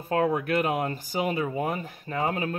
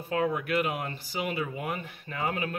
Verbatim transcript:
So far we're good on cylinder one. Now I'm going to move